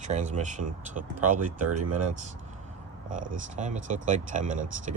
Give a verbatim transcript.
Transmission took probably thirty minutes. Uh, this time it took like ten minutes to get